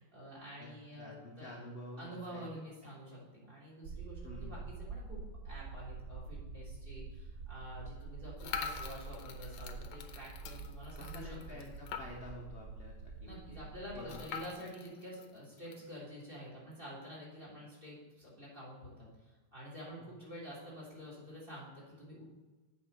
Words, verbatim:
अ, आणि अच्छा. अ, तुमच्या तर अनुभवावरूनच आहे. अनुभवावरून मी सांगू शकते. आणि दुसरी गोष्ट म्हणजे हं. बाकीचे पण खूप ॲप आहेत अ, फिटनेसचे अ, जे तुम्ही जर फिटनेस वॉच वापरत असाल, तर ते ट्रॅक करून तुम्हाला सांगू कसा नेमका शकतं. याचा फायदा होतो आपल्यासाठी नक्कीच. म्हणजे आपल्याला ते बघा वापरून? शरीरासाठी जितक्या स्टेप्स गरजेचे आहेत. आपण चालताना देखील आपण स्टेप्स आपल्या काउंट होतात. आणि जर आपण खूप वेळ जास्त बसलो असू, तर ते सांगतं की तुम्ही उठ